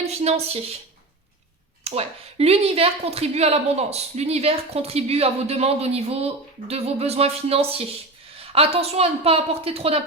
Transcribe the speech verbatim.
financier. Ouais, l'univers contribue à l'abondance. L'univers contribue à vos demandes au niveau de vos besoins financiers. Attention à ne pas apporter trop d'importance